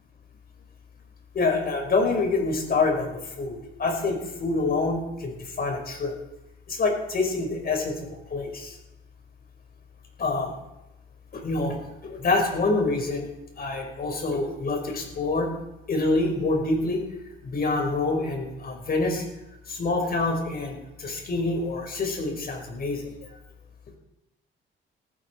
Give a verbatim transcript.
Yeah, now don't even get me started on the food. I think food alone can define a trip. It's like tasting the essence of a place. Um, you know, that's one reason I also love to explore Italy more deeply beyond Rome and uh, Venice. Small towns in Tuscany or Sicily sounds amazing.